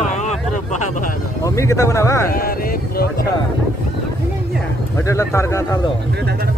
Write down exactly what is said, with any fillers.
Mummy kita kenapa? अच्छा, ada letar kan tar do.